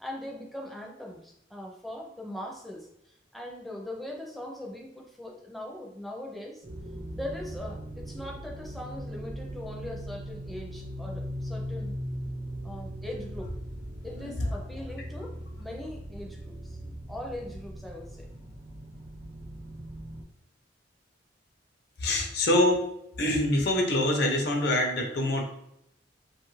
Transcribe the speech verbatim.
and they become anthems uh, for the masses. And uh, the way the songs are being put forth now nowadays, there is uh, it's not that the song is limited to only a certain age or a certain um, age group. It is appealing to many age groups, all age groups, I would say. So before we close, I just want to add the two more